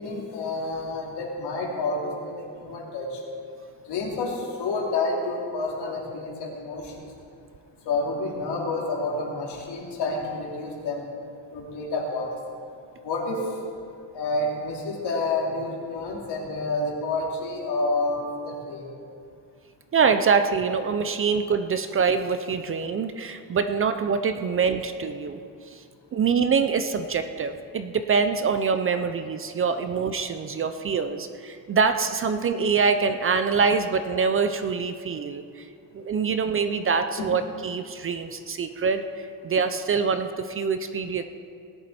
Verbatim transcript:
uh, that might always need a human touch. Dreams are so tied to personal experience and emotions, so I would be nervous about a machine trying to reduce them to data points. What if uh, it misses the nuance and uh, the poetry of the dream? Yeah, exactly. You know, a machine could describe what you dreamed, but not what it meant to you. Meaning is subjective. It depends on your memories, your emotions, your fears. That's something A I can analyze but never truly feel. And you know, maybe that's what keeps dreams sacred. They are still one of the few experiences